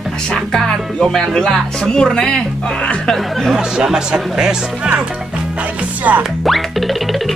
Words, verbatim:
Rasakan, diomean heula semur neh. Sama stres. Bisa.